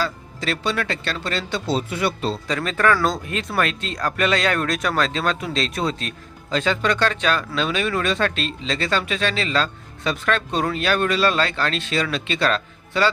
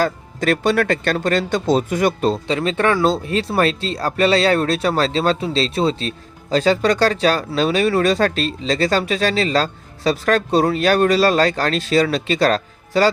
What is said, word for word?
त्रेपन्न टक्क्यांपर्यंत पोहोचू शकतो। तर मित्रांनो, हीच माहिती आपल्याला या व्हिडिओच्या माध्यमातून द्यायची होती। अशाच प्रकारच्या नवनवीन व्हिडिओसाठी लगेच आमच्या चॅनेलला सबस्क्राईब करून या व्हिडिओला लाईक आणि शेअर नक्की करा। चला